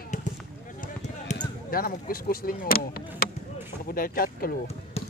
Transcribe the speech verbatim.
Jangan magkuskus linyo. Kapag chat ka lo.